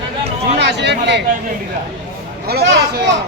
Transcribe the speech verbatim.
જૂના છે એટલે હાલો પાછો